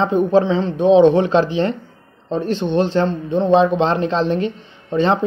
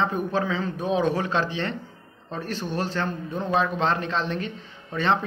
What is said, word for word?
यहाँ पे ऊपर में हम दो और होल कर दिए हैं और इस होल से हम दोनों वायर को बाहर निकाल देंगे और यहाँ पे